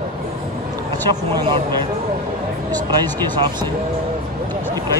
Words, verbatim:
अच्छा फ़ोन है, not bad इस प्राइस के हिसाब से। इसकी प्राइस